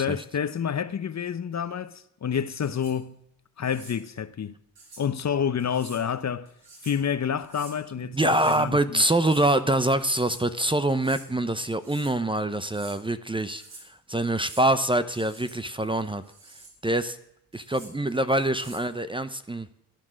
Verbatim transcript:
Der ist, der ist immer happy gewesen damals und jetzt ist er so halbwegs happy. Und Zorro genauso. Er hat ja viel mehr gelacht damals und jetzt... Ja, bei Zorro, da, da sagst du was. Bei Zorro merkt man das ja unnormal, dass er wirklich seine Spaßseite ja wirklich verloren hat. Der ist, ich glaube, mittlerweile schon einer der ernsten